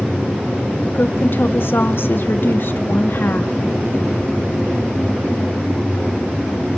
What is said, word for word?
Cook until the sauce is reduced one half.